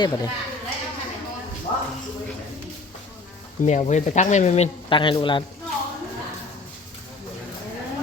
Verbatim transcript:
บัดนี้แมวเพิ่นไปทักแม่แม่ตักให้ลูกหลาน